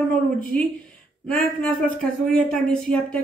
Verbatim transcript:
Ludzi, no jak nazwa wskazuje, tam jest i apteka